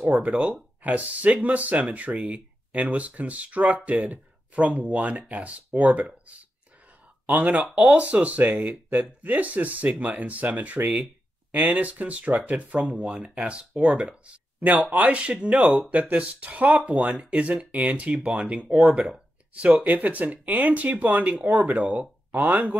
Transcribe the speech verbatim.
orbital has sigma symmetry and was constructed from one s orbitals. I'm going to also say that this is sigma in symmetry and is constructed from one s orbitals. Now, I should note that this top one is an anti-bonding orbital. So if it's an anti-bonding orbital, I'm going